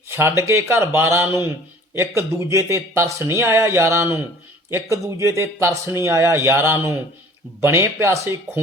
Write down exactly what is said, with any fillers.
ਛੱਡ ਕੇ ਘਰ ਬਾਰਾਂ ਨੂੰ ਇੱਕ ਦੂਜੇ ਤੇ ਤਰਸ ਨਹੀਂ ਆਇਆ ਯਾਰਾਂ ਨੂੰ, ਇੱਕ ਦੂਜੇ ਤੇ ਤਰਸ ਨਹੀਂ ਆਇਆ ਯਾਰਾਂ ਨੂੰ, ਬਣੇ ਪਿਆਸੇ